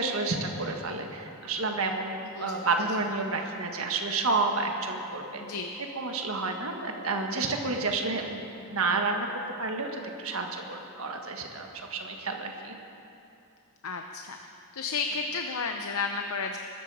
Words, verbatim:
আসলে সেটা করে ফেলে। আসলে আমরা এমন আ বাঁধা ধরা নিয়ম রাখি না যে আসলে সব একজন করবে। জি। এরকম আসলে হয় না। বাট আ চেষ্টা করি যে আসলে না রান্না করতে পারলেও যাতে একটু সাহায্য কর করা যায় সেটা সবসময় খেয়াল রাখি। আচ্ছা। তো সেই ক্ষেত্রে ধরেন যে রান্না করার যে